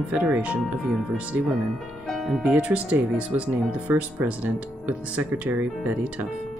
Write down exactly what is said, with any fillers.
Federation of University Women, and Beatrice Davies was named the first president with the secretary Betty Tuff.